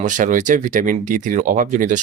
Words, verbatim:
সমস্যা রয়েছে vitamin D থ্রির অভাবজনিত